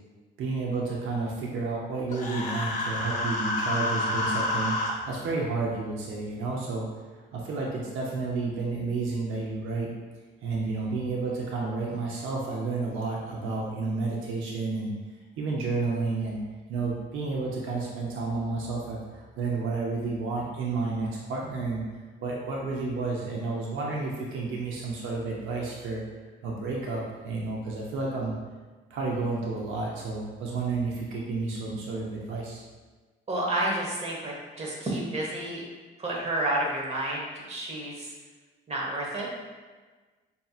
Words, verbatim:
being able to kind of figure out what you really want to help you recharge is with something that's very hard, you would say, you know. So I feel like it's definitely been amazing that you write, and you know, being able to kind of write myself, I learned a lot about, you know, meditation and even journaling, and you know, being able to kind of spend time on myself. I've learned what I really want in my next partner and what what really was. And I was wondering if you can give me some sort of advice for a breakup, you know, because I feel like I'm probably going through a lot. So I was wondering if you could give me some sort of advice. Well, I just think, like, just keep busy, put her out of your mind. She's not worth it.